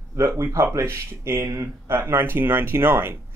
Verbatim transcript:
that we published in uh, nineteen ninety-nine.